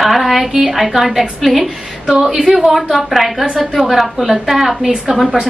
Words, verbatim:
आ रहा है कि आई कांट एक्सप्लेन। तो इफ यू वांट तो आप ट्राई कर सकते हो। अगर आपको लगता है आपने इसका वन परसेंट